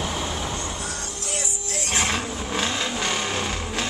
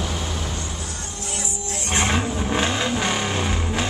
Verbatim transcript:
(no speech)